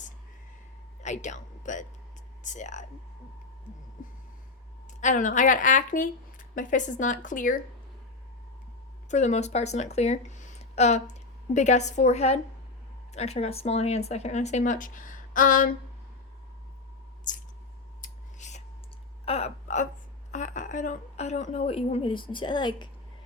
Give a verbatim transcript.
I don't, but yeah. I don't know. I got acne. My face is not clear. For the most part, it's not clear. Uh, big ass forehead. Actually, I got small hands, so I can't really say much. Um. Uh, I, I don't, I don't know what you want me to say. Like,